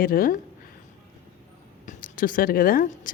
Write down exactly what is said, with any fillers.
చూసారు కదా.